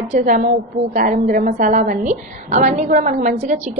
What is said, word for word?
చేసాము, ఉప్పు, కారం, గరం మసాలా అవన్నీ అవన్నీ కూడా మనకు మంచిగా చికెన్